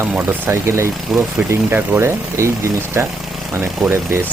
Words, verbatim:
motor cycle এই পুরো ফিটিংটা করে এই জিনিসটা মানে করে বেশ